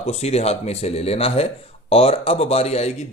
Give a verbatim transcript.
आपको सीधे हाथ में इसे ले लेना है। और अब बारी आएगी